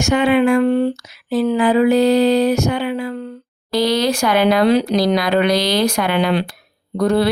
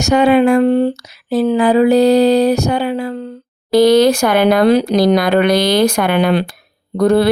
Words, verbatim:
சரணம் நின்னருளே சரணம். ஏ சரணம் நின்னருளே சரணம். குருவே